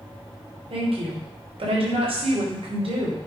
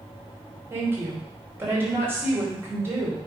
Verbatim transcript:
Thank you, but I do not see what you can do.